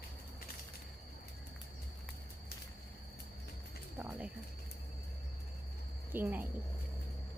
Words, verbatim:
ต่อเลยค่ะกิ่งไหนอีก